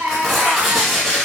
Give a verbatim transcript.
(no speech)